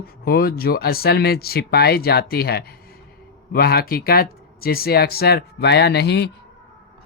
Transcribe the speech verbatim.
हो जो असल में छिपाई जाती है, वह हकीकत जिसे अक्सर बयां नहीं